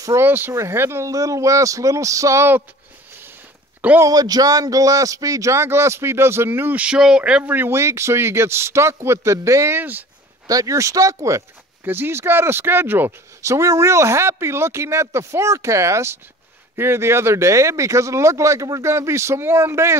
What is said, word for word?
Froze, so we're heading a little west, a little south. Going with John Gillespie. John Gillespie does a new show every week, so you get stuck with the days that you're stuck with, because he's got a schedule. So we were real happy looking at the forecast here the other day, because it looked like it was going to be some warm days.